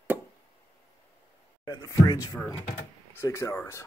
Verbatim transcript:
in the fridge for six hours.